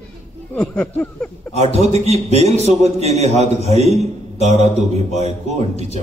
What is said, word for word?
आठवते की बेन सोबत केले हात घाई, दारात उभी बायको आणि तिच्या